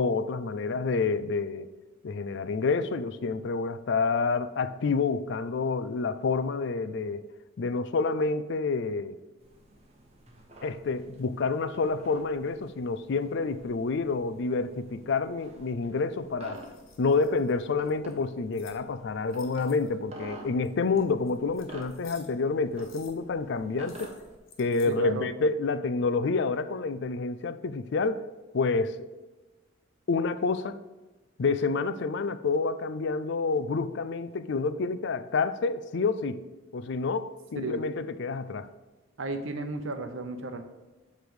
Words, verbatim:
otras maneras de, de, de generar ingresos. Yo siempre voy a estar activo buscando la forma de, de, de no solamente este, buscar una sola forma de ingresos, sino siempre distribuir o diversificar mi, mis ingresos para no depender solamente por si llegara a pasar algo nuevamente, porque en este mundo, como tú lo mencionaste anteriormente, en este mundo tan cambiante, que de repente la tecnología, ahora con la inteligencia artificial, pues una cosa, de semana a semana todo va cambiando bruscamente, que uno tiene que adaptarse sí o sí, o si no, simplemente sí. te quedas atrás. Ahí tienes mucha razón, mucha razón.